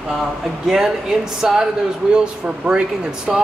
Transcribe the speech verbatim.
Uh, again, inside of those wheels for braking and stopping.